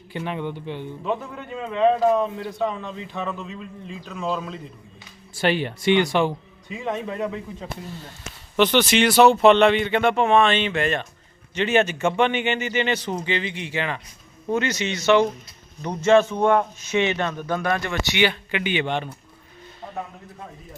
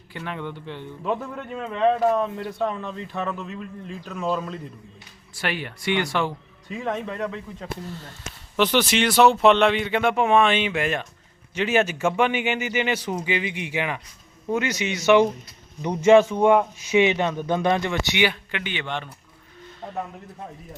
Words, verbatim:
ਕਿੰਨਾ ਕੁ ਦੁੱਧ ਪਿਆ ਜੂ? ਦੁੱਧ ਵੀਰੇ ਜਿਵੇਂ ਵੈੜ ਆ ਮੇਰੇ ਹਿਸਾਬ ਨਾਲ ਵੀ ਅਠਾਰਾਂ ਤੋਂ ਵੀਹ ਲੀਟਰ ਨਾਰਮਲੀ ਦੇ ਦੂਗੀ ਬਾਈ। ਸਹੀ ਆ। ਸੀਲ ਸਾਊ ਸੀਲ ਆਈ ਬਹਿ ਜਾ ਬਾਈ, ਕੋਈ ਚੱਕਰ ਨਹੀਂ ਹੈ ਦੋਸਤੋ। ਸੀਲ ਸਾਊ ਫੁੱਲ ਆ ਵੀਰ ਕਹਿੰਦਾ ਭਾਵਾਂ ਆਈ ਬਹਿ ਜਾ। ਜਿਹੜੀ ਅੱਜ ਗੱਬਰ ਨਹੀਂ ਕਹਿੰਦੀ ਤੇ ਇਹਨੇ ਸੂ ਕੇ ਵੀ ਕੀ ਕਹਿਣਾ। ਪੂਰੀ ਸੀਲ ਸਾਊ, ਦੂਜਾ ਸੂਆ, ਛੇ ਦੰਦ, ਦੰਦਾਂ 'ਚ ਵੱਛੀ ਆ। ਕੱਢੀਏ ਬਾਹਰ ਨੂੰ, ਆ ਦੰਦ ਵੀ ਦਿਖਾਈ ਦੀ ਆ।